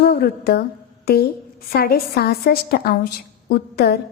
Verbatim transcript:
पूर्व वृत्त ते साडे सहासष्ट अंश उत्तर